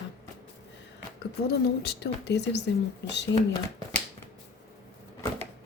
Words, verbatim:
Какво да научите от тези взаимоотношения?